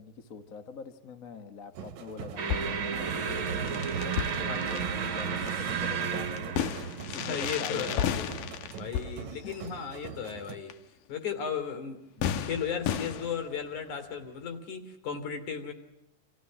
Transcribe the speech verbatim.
की सोच रहा था, पर इसमें मैं लैपटॉप में वो लगा ये तो भाई। लेकिन हाँ ये तो है भाई, क्योंकि खेलो यार सी एस गो और वैलोरेंट आजकल मतलब कि कॉम्पिटिटिव में